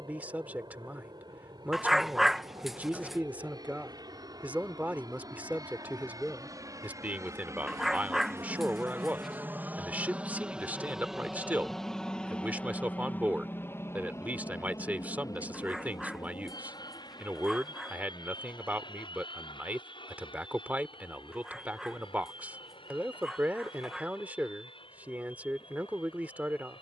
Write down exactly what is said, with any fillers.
be subject to mind. Much more, if Jesus be the Son of God, his own body must be subject to his will. This being within about a mile from the shore where I was, and the ship seeming to stand upright still, I wished myself on board, that at least I might save some necessary things for my use. In a word, I had nothing about me but a knife, a tobacco pipe, and a little tobacco in a box. A loaf of bread and a pound of sugar, she answered, and Uncle Wiggily started off.